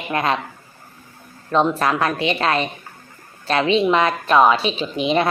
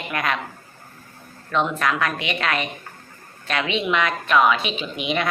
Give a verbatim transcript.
นะครับลม สามพัน พี เอส ไอ จะวิ่งมาจ่อที่จุดนี้นะครับ